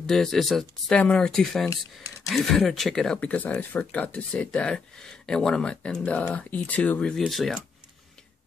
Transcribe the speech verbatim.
This is a stamina defense. I better check it out because I forgot to say that in one of my in the E two reviews. So yeah,